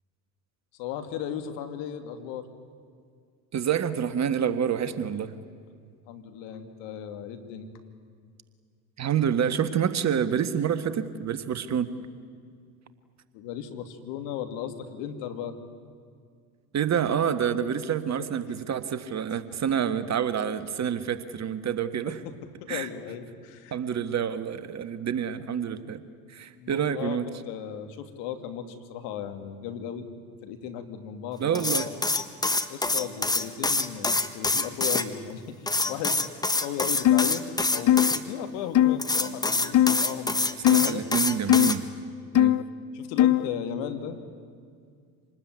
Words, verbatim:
صباح الخير يا يوسف، عامل ايه؟ إيه الاخبار؟ ازيك يا عبد الرحمن؟ ايه الاخبار؟ وحشني والله. الحمد لله. انت ايه الدنيا؟ الحمد لله. شفت ماتش باريس المره اللي فاتت، باريس برشلونه؟ باريس وبرشلونة ولا قصدك الانتر بقى؟ ايه ده؟ اه ده ده باريس لعبت مع ارسنال كسبته واحد صفر، بس انا متعود على السنه اللي فاتت الريمونتادا وكده. ايوه ايوه. الحمد لله والله، يعني الدنيا الحمد لله. ايه المهم رايك في اه الماتش؟ كنت آه، شفته. اه كان ماتش بصراحة يعني جامد قوي. فرقتين اجمد من بعض لا والله. و لسه الفرقتين فرقتين اقوياء قوي يعني. واحد قوي قوي دفاعيا، او الاثنين اقوياء هجوميا بصراحة يعني معاهم بصراحه لامين يامال. الاتنين جامدين. شفت الواد يامال ده؟